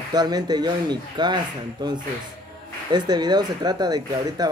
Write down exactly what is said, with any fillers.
actualmente yo en mi casa. Entonces este video se trata de que ahorita